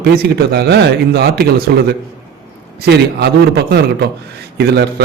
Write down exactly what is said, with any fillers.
பேசிக்கிட்டதாக இந்த ஆர்டிக்கல் சொல்லுது. சரி, அது ஒரு பக்கம் இருக்கட்டும். இதில்